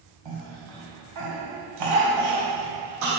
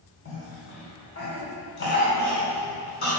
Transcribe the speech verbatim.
(no speech)